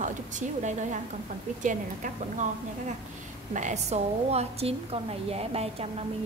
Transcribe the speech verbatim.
Hỏi chút xíu ở đây thôi ha. Còn phần phía trên này là cắt vẫn ngon nha các bạn. Mã số chín, con này giá ba trăm năm mươi nghìn.